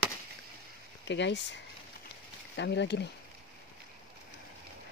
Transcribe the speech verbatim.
Oke guys, kita ambil lagi nih.